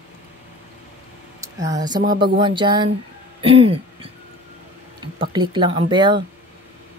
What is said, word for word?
Uh, sa mga baguhan dyan, paklik lang ang bell